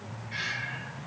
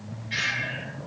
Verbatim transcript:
(no speech)